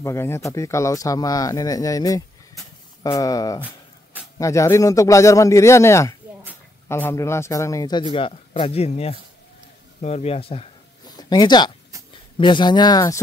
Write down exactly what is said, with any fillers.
sebagainya. Tapi kalau sama neneknya ini uh, ngajarin untuk belajar mandirian ya. Ya. Alhamdulillah sekarang Neng Ica juga rajin ya, luar biasa. Neng Ica, biasanya